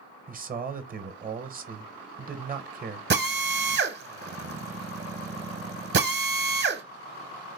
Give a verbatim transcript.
He saw that they were all asleep and did not care.